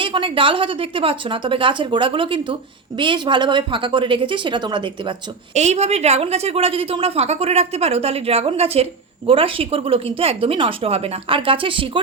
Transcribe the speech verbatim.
অনেক ডাল হয়তো দেখতে পাচ্ছ না, তবে গাছের গোড়াগুলো কিন্তু বেশ ভালোভাবে ফাঁকা করে রেখেছি, সেটা তোমরা দেখতে পাচ্ছ। এইভাবে ড্রাগন গাছের গোড়া যদি তোমরা ফাঁকা করে রাখতে পারো, তাহলে ড্রাগন গাছের গোড়ার শিকড়গুলো কিন্তু একদমই নষ্ট হবে না। আর গাছের শিকড়